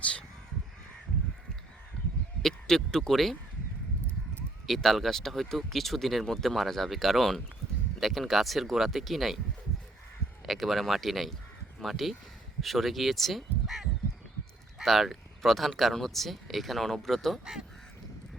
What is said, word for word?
একটু একটু করে এই তাল গাছটা হয়তো কিছু দিনের মধ্যে মারা যাবে, কারণ দেখেন গাছের গোড়াতে কি নাই, একেবারে মাটি নাই, মাটি সরে গিয়েছে। তার প্রধান কারণ হচ্ছে এখানে অনবরত